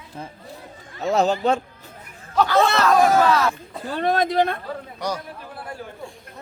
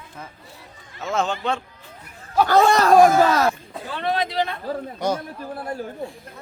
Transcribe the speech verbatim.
আল্লাহু আকবার। আল্লাহু আকবার। দিবে না?